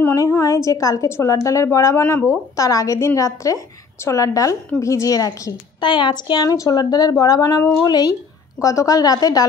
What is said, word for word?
মনে হয় যে কালকে ছোলার ডালের বড়া বানাবো, তার আগের দিন রাত্রে ছোলার ডাল ভিজিয়ে রাখি। তাই আজকে আমি ছোলার ডালের বড়া বানাবো বলেই গতকাল রাতে ডাল